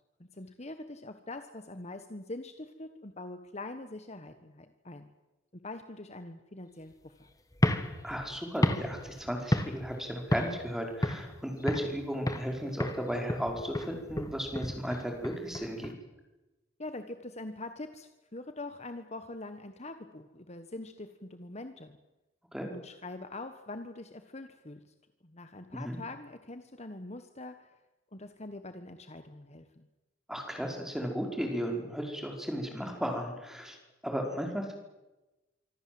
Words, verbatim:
Konzentriere dich auf das, was am meisten Sinn stiftet und baue kleine Sicherheiten ein, ein, zum Beispiel durch einen finanziellen Puffer. Ah, super, die achtzig zwanzig-Regel habe ich ja noch gar nicht gehört. Und welche Übungen helfen jetzt auch dabei herauszufinden, was mir jetzt im Alltag wirklich Sinn gibt? Ja, da gibt es ein paar Tipps. Führe doch eine Woche lang ein Tagebuch über sinnstiftende Momente und Okay. schreibe auf, wann du dich erfüllt fühlst. Und nach ein paar Mhm. Tagen erkennst du dann ein Muster und das kann dir bei den Entscheidungen helfen. Ach, klasse, ist ja eine gute Idee und hört sich auch ziemlich machbar an. Aber manchmal